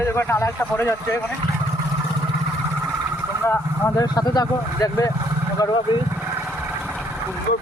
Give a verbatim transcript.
নালা একটা পড়ে যাচ্ছে এখানে, তোমরা আমাদের সাথে থাকো, দেখবে গাড়ুয়া ব্রিজ।